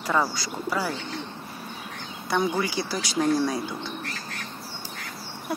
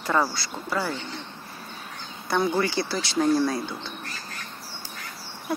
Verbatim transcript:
травушку, правильно? Там гульки точно не найдут.